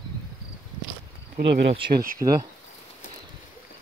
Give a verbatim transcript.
Bu da biraz çelişkili.